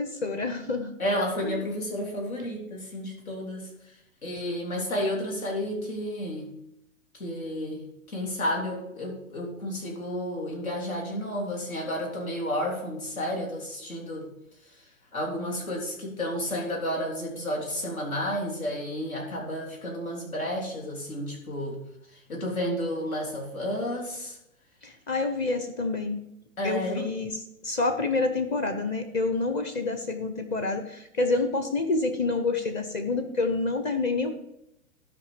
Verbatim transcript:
Professora. Ela foi minha professora favorita, assim, de todas. E- mas tá aí outra série que, que quem sabe eu, eu, eu consigo engajar de novo, assim. Agora eu tô meio órfã de série, eu tô assistindo algumas coisas que estão saindo agora os episódios semanais, e aí acaba ficando umas brechas, assim, tipo, eu tô vendo Last of Us. Ah, eu vi essa também. Eu É, vi só a primeira temporada, né? Eu não gostei da segunda temporada. Quer dizer, eu não posso nem dizer que não gostei da segunda, porque eu não terminei nem